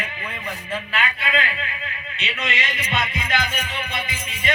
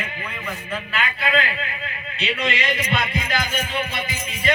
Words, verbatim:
કોઈ બંધન ના કરે એનો એ જ ભાગીદાર જો પતિ બીજે